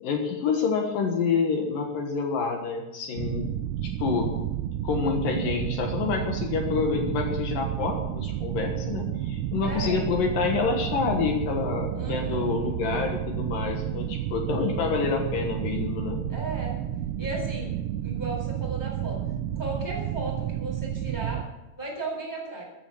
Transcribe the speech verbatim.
É, o que que você vai fazer vai fazer lá, né, sem, tipo, com muita gente, sabe? Você não vai conseguir aproveitar, não vai conseguir tirar foto de conversa, né? Não vai conseguir É. aproveitar e relaxar ali, aquela, vendo o Uhum. lugar e tudo mais. Então, tipo, então vai valer a pena mesmo, né? É. E assim, igual você falou da foto, qualquer foto que você tirar, vai ter alguém atrás.